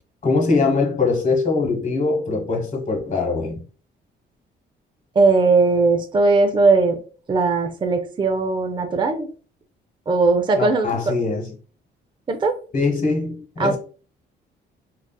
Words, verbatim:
¿Cómo se llama el proceso evolutivo propuesto por Darwin? Eh, esto es lo de la selección natural, o, o sea, con Ah, la- con- así es. ¿cierto? Sí, sí, Ah, es.